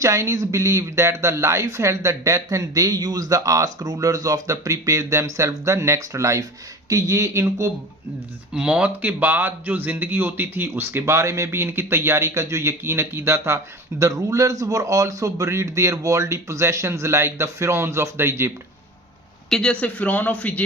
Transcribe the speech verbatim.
Chinese believe that the life held the death and they use the ask rulers of the prepare themselves the next life, कि ये इनको मौत के बाद जो ज़िंदगी होती थी उसके बारे में भी इनकी तैयारी का जो यकीन अकीदा था. The rulers were also buried there worldly possessions like the फिरौन्स of the Egypt, कि जैसे फिरौन ऑफ इजिप्ट